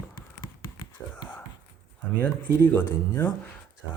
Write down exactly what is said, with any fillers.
자, 하면 일이거든요. 자,